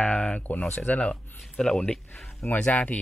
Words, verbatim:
của nó sẽ rất là rất là ổn định. Ngoài ra thì